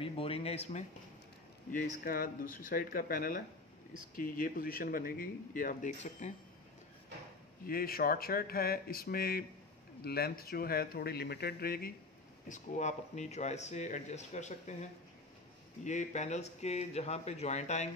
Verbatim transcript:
भी बोरिंग है इसमें। ये इसका दूसरी साइड का पैनल है, इसकी ये पोजीशन बनेगी, ये आप देख सकते हैं। ये शॉर्ट शर्ट है, इसमें लेंथ जो है थोड़ी लिमिटेड रहेगी, इसको आप अपनी चॉइस से एडजस्ट कर सकते हैं। ये पैनल्स के जहाँ पे जॉइंट आएंगे